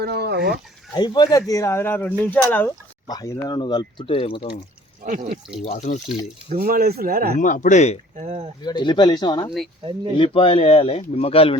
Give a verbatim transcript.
అయిపోతే తీరా రెండు నిమిషాలు బాగా నువ్వు కలుపుతుంటే మొత్తం వాసన వస్తుంది. గుమ్మాలు వేస్తున్నారా? అప్పుడే ఎల్లిపాయలు వేసినావా? ఎల్లిపాయలు వేయాలి, నిమ్మకాయలు